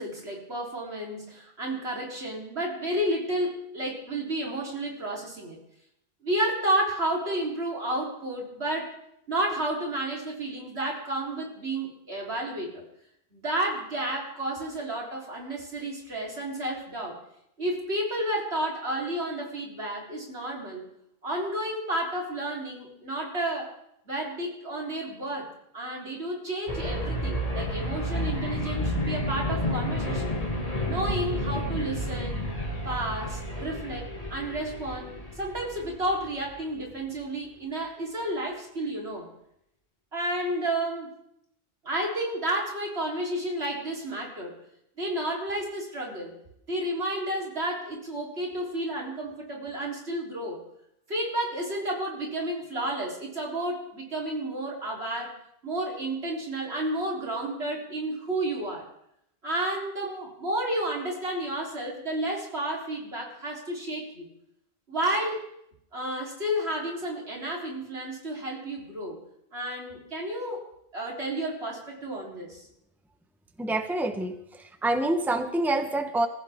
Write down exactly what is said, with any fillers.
like performance and correction, but very little like will be emotionally processing it. We are taught how to improve output, but not how to manage the feelings that come with being evaluated. That gap causes a lot of unnecessary stress and self-doubt. If people were taught early on the feedback is normal, ongoing part of learning, not a verdict on their worth, and it would change everything. Like emotional intelligence should be a part of conversation. Knowing how to listen, pause, reflect, and respond, sometimes without reacting defensively, in a, is a life skill, you know. And um, I think that's why conversation like this matter. They normalize the struggle. They remind us that it's okay to feel uncomfortable and still grow. Feedback isn't about becoming flawless, it's about becoming more aware, more intentional, and more grounded in who you are. And the more you understand yourself, the less far feedback has to shake you, while uh, still having some enough influence to help you grow. And can you uh, tell your perspective on this? Definitely. I mean, something else that